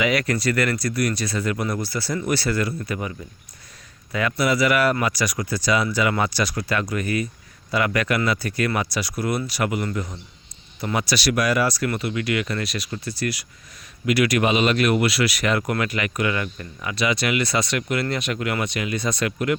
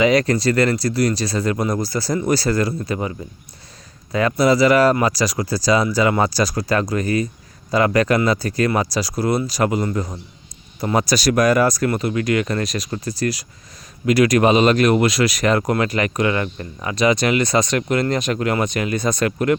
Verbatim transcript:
এক ইঞ্চি দেড় ইঞ্চি দুই ইঞ্চি সাইজের পোনা খুঁজতেছেন ওই সাইজেরও নিতে পারবেন। তাই আপনারা যারা মাছ চাষ করতে চান, যারা মাছ চাষ করতে আগ্রহী, তারা বেকার না থেকে মাছ চাষ করুন, স্বাবলম্বী হন। তো মাছ চাষি ভাইয়েরা, আজকের মতো ভিডিও এখানে শেষ করতেছি। ভিডিওটি ভালো লাগলে অবশ্যই শেয়ার, কমেন্ট, লাইক করে রাখবেন। আর যারা চ্যানেলটি সাবস্ক্রাইব করেননি, আশা করি আমার চ্যানেলটি সাবস্ক্রাইব করে